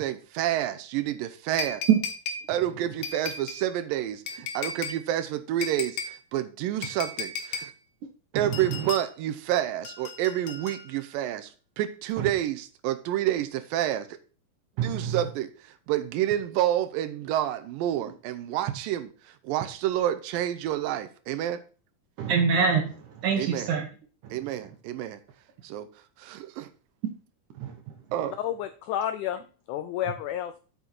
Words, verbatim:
say fast. You need to fast. I don't care if you fast for seven days. I don't care if you fast for three days. But do something. Every month you fast, or every week you fast. Pick two days or three days to fast. Do something. But get involved in God more and watch Him. Watch the Lord change your life. Amen? Amen. Thank Amen. you, sir. Amen. Amen. So, uh, oh, with Claudia or whoever else